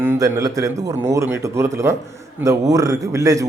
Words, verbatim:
இந்த நிலத்திலேருந்து ஒரு நூறு மீட்டர் தூரத்தில் தான் இந்த ஊர் இருக்குது, வில்லேஜ்